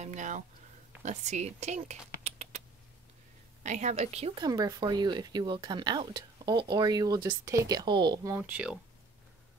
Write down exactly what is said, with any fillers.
now. Let's see, Tink. I have a cucumber for you if you will come out. Oh, or you will just take it whole, won't you?